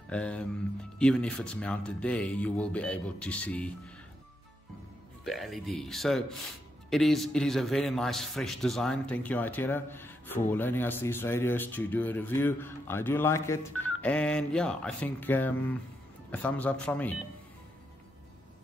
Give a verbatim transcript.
um, even if it's mounted there, you will be able to see the L E D. So it is it is a very nice fresh design. Thank you, Itera, for loaning us these radios to do a review. I do like it, and yeah, I think um, a thumbs up from me.